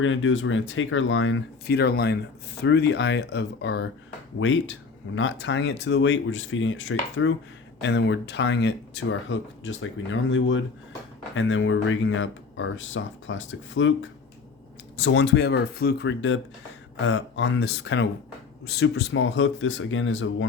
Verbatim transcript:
What we're going to do is we're going to take our line, feed our line through the eye of our weight. We're not tying it to the weight, we're just feeding it straight through, and then we're tying it to our hook just like we normally would, and then we're rigging up our soft plastic fluke. So once we have our fluke rigged up uh, on this kind of super small hook, this again is a one